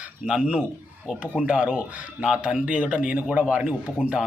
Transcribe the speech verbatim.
నన్ను ఒప్పుకుంటారో నా తండ్రి ఎదుట నేను కూడా వారిని ఒప్పుకుంటాను.